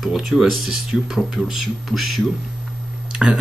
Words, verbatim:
brought you, assist you, propels you, push you.